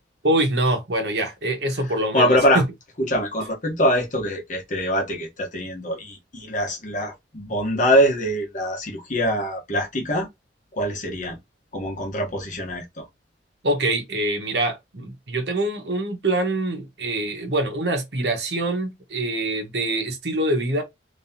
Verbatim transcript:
Uy, no, bueno, ya, e- eso por lo Bueno, pero menos. pará, escúchame, con respecto a esto que, que este debate que estás teniendo y, y las, las bondades de la cirugía plástica, ¿cuáles serían? Como en contraposición a esto. Ok, eh, mira, yo tengo un, un plan, eh, bueno, una aspiración eh, de estilo de vida